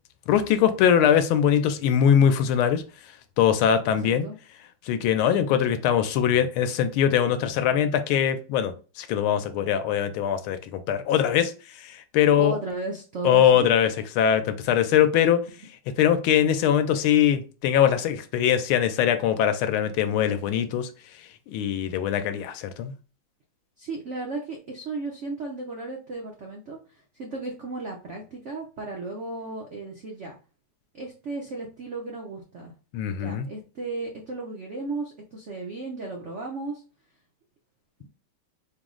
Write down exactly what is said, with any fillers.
rústicos, pero a la vez son bonitos y muy, muy funcionales. Todos se adaptan bien. Así que no, yo encuentro que estamos súper bien en ese sentido. Tenemos nuestras herramientas que, bueno, sí que nos vamos a Corea, obviamente vamos a tener que comprar otra vez, pero Otra vez todos. otra vez, exacto, empezar de cero, pero esperemos que en ese momento sí tengamos la experiencia necesaria como para hacer realmente muebles bonitos y de buena calidad, ¿cierto? Sí, la verdad que eso yo siento al decorar este departamento, siento que es como la práctica para luego eh, decir ya, este es el estilo que nos gusta, ya, Ujú. este, esto es lo que queremos, esto se ve bien, ya lo probamos,